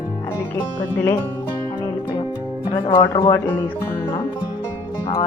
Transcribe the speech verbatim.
అందుకే కొద్దిలే అని వెళ్ళిపోయాం. తర్వాత వాటర్ బాటిల్ తీసుకున్నాం.